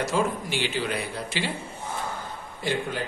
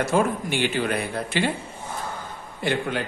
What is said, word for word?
Cathode negative रहेगा। ठीक है, इलेक्ट्रोलाइट